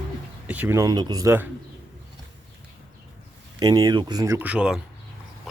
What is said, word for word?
iki bin on dokuzda en iyi dokuzuncu kuş olan